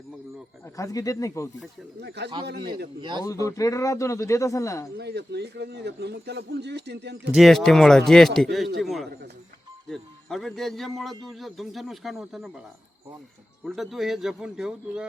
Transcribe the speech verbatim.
मग लोक खाजगी देत नाही पावती नाही खाजगी जो ट्रेडर राहतो ना तो देत असेल ना नाही देत नाही इकडे नाही देत ना मग त्याला पुन्हा जीएसटी जीएसटी मुळे जीएसटी जीएसटी मुळे अरे त्याच्यामुळे तुझं तुमचं नुकसान होतं ना बाळा उलट तू हे जपून ठेव तुझं